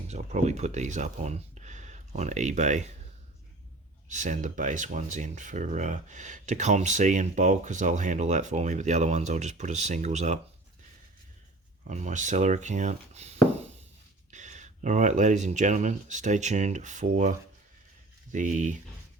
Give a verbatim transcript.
So I'll probably put these up on on eBay. Send the base ones in for uh, to Com C and bulk, because they'll handle that for me. But the other ones I'll just put as singles up on my seller account. All right, ladies and gentlemen, stay tuned for the